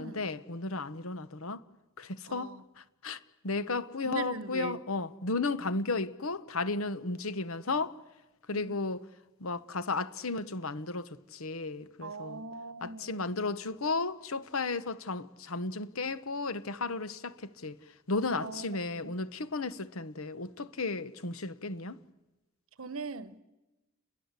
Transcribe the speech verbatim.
근데 오늘은 안 일어나더라. 그래서 어. 내가 꾸역꾸역 어, 눈은 감겨 있고 다리는 움직이면서 그리고 막 가서 아침을 좀 만들어 줬지. 그래서 어. 아침 만들어 주고 소파에서 잠 잠 좀 깨고 이렇게 하루를 시작했지. 너는 어. 아침에 오늘 피곤했을 텐데 어떻게 정신을 깼냐? 저는